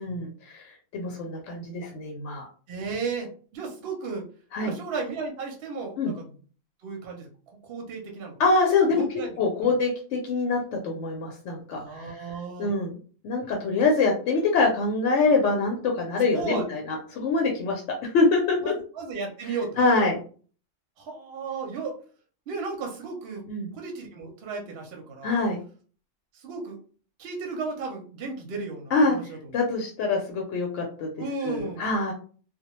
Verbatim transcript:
うん、でもそんな感じですね、今。ええ、じゃあすごく、なんかはい。将来未来に対しても、うん。なんかどういう感じですか？こ肯定的なのか、ああ、そう、でも結思ってないのか。構肯定的になったと思います。なんか、うああ。ん、なんかとりあえずやってみてから考えればなんとかなるよねそう。みたいな、そこまで来ました。まずまずやってみようと。はい。はあ、いや、ね、なんかすごくうん。ポジティブにも捉えてらっしゃるから、はい。すごく聞いてる側も多分元気出るようなおああ、話だと思う。だとしたらすごうーく良かったです。ん。はい。